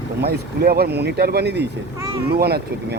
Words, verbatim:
তোমার স্কুলে আবার মনিটর বানিয়ে দিয়েছে, উল্লু বানাচ্ছ তুমি।